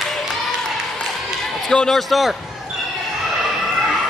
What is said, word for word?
Let's go, North Star.